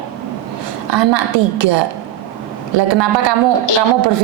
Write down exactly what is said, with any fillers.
Anak tiga. Lah kenapa kamu kamu berpikir